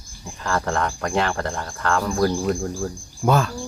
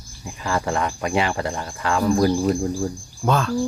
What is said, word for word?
ค่าตลาดปัญญางไปตลาดกระถามันวุ่นวุ่นวุ่นวุ่นบ้า